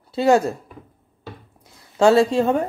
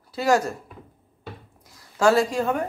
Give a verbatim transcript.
ঠিক আছে, তাহলে কি হবে,